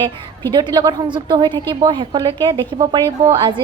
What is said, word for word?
ভিডিঅ'টিৰ লগত সংযুক্ত হৈ থাকিব, শেষলৈকে দেখিব পাৰিব আজি